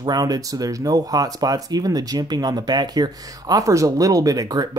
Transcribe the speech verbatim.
rounded, so there's no hot spots. Even the jimping on the back here offers a little bit of grip,